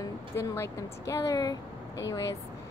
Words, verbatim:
Didn't like them together. Anyways,